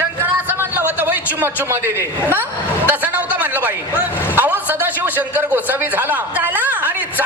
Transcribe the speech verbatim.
शंकर असं म्हणलं होतं वै चुम्मा चुम्मा दे दे, तसं नव्हतं म्हणलं बाई. अहो सदाशिव शंकर गोसावी झाला आणि